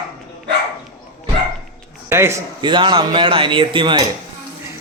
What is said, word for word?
Guys, ഇതാണ് അമ്മയുടെ അനിയത്തിമാര്.